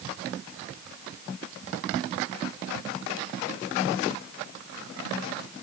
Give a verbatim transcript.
(no speech)